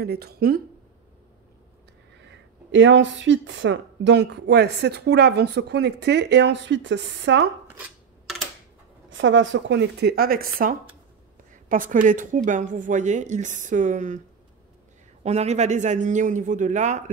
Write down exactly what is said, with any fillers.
les trous. Et ensuite, donc, ouais, ces trous-là vont se connecter. Et ensuite, ça, ça va se connecter avec ça. Parce que les trous, ben, vous voyez, ils se... on arrive à les aligner au niveau de là.